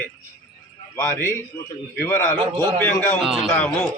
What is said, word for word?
వారి వివరాలు గోప్యంగా ఉంచుతాము.